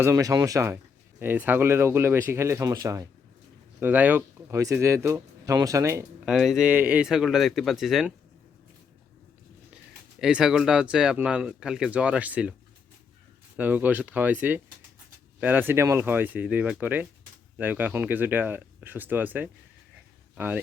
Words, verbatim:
হজমে সমস্যা হয়, এই ছাগলের ওগুলো বেশি খেলে সমস্যা হয়। তো যাই হোক, হয়েছে যেহেতু সমস্যা নেই। আর এই যে এই ছাগলটা দেখতে পাচ্ছেন, এই ছাগলটা হচ্ছে আপনার কালকে জ্বর আসছিল, যাই হোক ওষুধ খাওয়াইছি, প্যারাসিটামল খাওয়াইছি দুই ভাগ করে, যাই হোক এখন কিছুটা সুস্থ আছে। আর